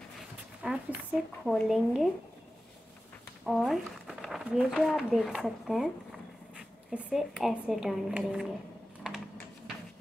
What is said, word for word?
आप इससे खोलेंगे और ये जो आप देख सकते हैं इसे ऐसे टर्न करेंगे।